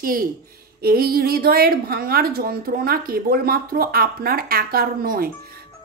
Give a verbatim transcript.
কে? এই হৃদয়ের ভাঙার যন্ত্রণা কেবলমাত্র আপনার একার নয়,